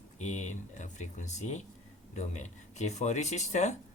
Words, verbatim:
in a frequency domain. Okay, for resistor,